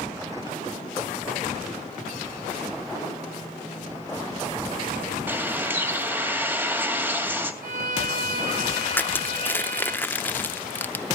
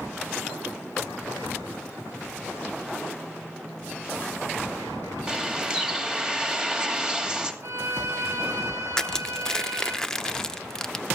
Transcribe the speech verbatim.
(no speech)